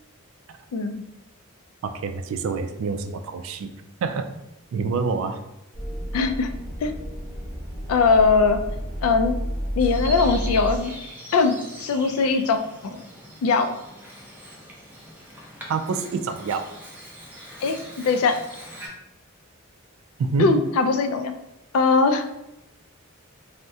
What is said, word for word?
嗯。OK，那其实我也是没有什么头绪，你问我啊。呃，嗯，你的那个东西哦，是不是一种药？它不是一种药。诶，等一下，嗯哼，它不是一种药。呃，